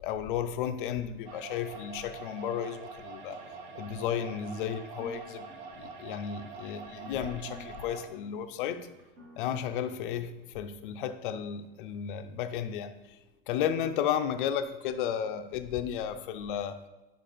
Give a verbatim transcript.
او اللي هو الفرونت اند بيبقى شايف الشكل من بره، يظبط الديزاين ازاي ان هو يجذب يعني يعمل شكل كويس للويب سايت. انا شغال في ايه في الحته الباك اند يعني. كلمنا انت بقى عن مجالك وكده، ايه الدنيا في